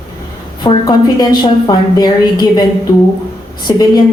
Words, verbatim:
For confidential fund, they are given to civilian